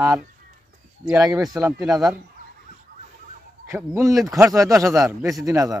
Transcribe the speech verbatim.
আর এর আগে বেচছিলাম তিন হাজার, মূল্য খরচ হয় দশ হাজার, বেশি তিন হাজার।